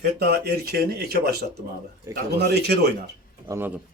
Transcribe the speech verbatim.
Tek daha erkeğini eke başlattım abi. Eke yani bunlar eke de oynar. Anladım.